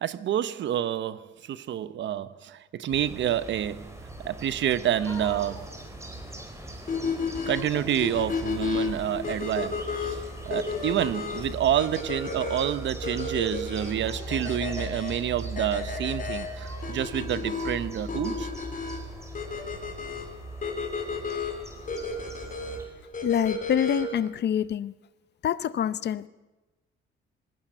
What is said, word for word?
I suppose uh, so. So uh, it's make uh, a appreciate and uh, continuity of human uh, advice. Uh, even with all the change, uh, all the changes, uh, we are still doing ma- uh, many of the same thing, just with the different uh, tools. Like building and creating. That's a constant.